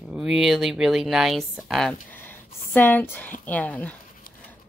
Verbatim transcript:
really, really nice um, scent, and